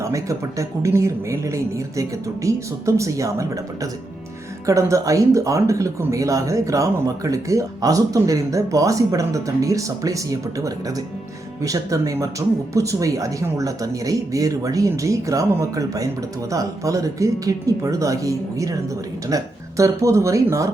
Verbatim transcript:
அமைக்கப்பட்ட குடிநீர் மேல்நிலை நீர்த்தேக்க தொட்டி சுத்தம் செய்யாமல் விடப்பட்டது. கடந்த ஐந்து ஆண்டுகளுக்கும் மேலாக கிராம மக்களுக்கு அசுத்தம் நிறைந்த பாசி படர்ந்த தண்ணீர் சப்ளை செய்யப்பட்டு வருகிறது. விஷத்தன்மை மற்றும் உப்புச்சுவை அதிகம் உள்ள தண்ணீரை வேறு வழியின்றி கிராம மக்கள் பயன்படுத்துவதால் பலருக்கு கிட்னி பழுதாகி உயிரிழந்து வருகின்றனர். தற்போது வரை